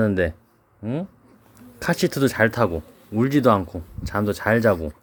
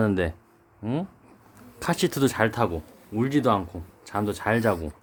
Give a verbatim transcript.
하는데 응? 카시트도 잘 타고 울지도 않고 잠도 잘 자고